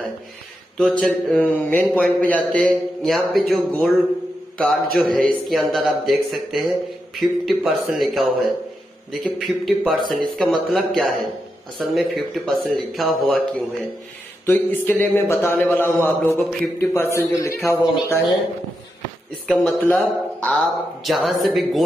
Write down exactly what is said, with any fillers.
तो चल main point पे जाते हैं। यहाँ पे जो गोल्ड कार्ड जो है इसके अंदर आप देख सकते हैं फिफ्टी परसेंट लिखा हुआ है। देखिए फिफ्टी परसेंट इसका मतलब क्या है, असल में फिफ्टी परसेंट लिखा हुआ क्यों है, तो इसके लिए मैं बताने वाला हूँ आप लोगों को। फिफ्टी परसेंट जो लिखा हुआ होता है इसका मतलब आप जहां से भी गोल्ड